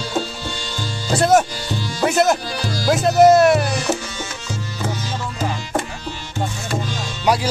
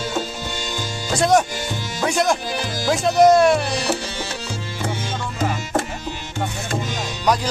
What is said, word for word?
बैसागो बैसागो बैसागो